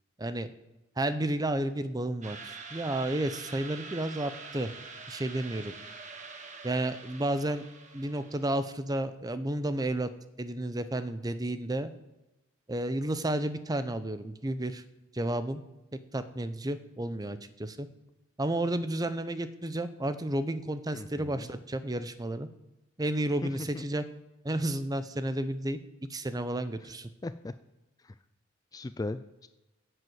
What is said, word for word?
Yani her biriyle ayrı bir bağım var. Ya evet, sayıları biraz arttı. Bir şey demiyorum. Yani bazen bir noktada Alfred'a "Ya bunu da mı evlat edindiniz efendim" dediğinde e, yılda sadece bir tane alıyorum gibi bir cevabım pek tatmin edici olmuyor açıkçası. Ama orada bir düzenleme getireceğim. Artık Robin Hı contestleri hı. başlatacağım, yarışmaları. En iyi Robin'i seçeceğim. En azından senede bir değil, iki sene falan götürsün. Süper.